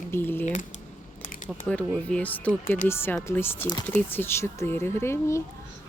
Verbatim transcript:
білі паперові сто п'ятдесят листів тридцять чотири гривні,